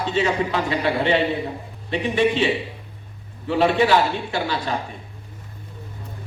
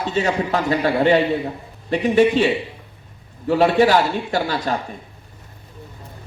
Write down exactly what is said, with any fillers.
कीजिएगा, फिर पांच घंटा घरे आइएगा। लेकिन देखिए, जो लड़के राजनीति करना चाहते हैं